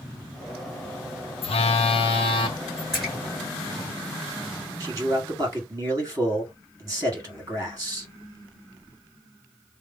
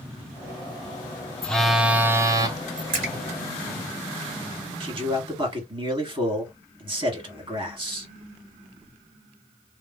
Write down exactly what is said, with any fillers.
She drew out the bucket nearly full and set it on the grass.